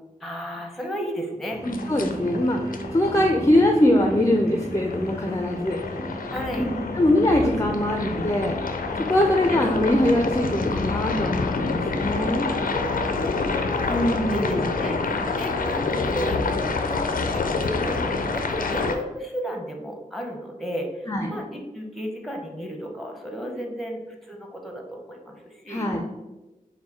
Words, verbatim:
ああ、それはいいですね。うん、そうですね。まあ、その代わり昼休みは見るんですけれども、必ず。はい。でも見ない時間もあるので、そこはそれであのメリハリがついてるかなと思ってますね。うん、いいですね。手段でもあるので、はい。まあね、休憩時間に見るとかは、それは全然普通のことだと思いますし、はい。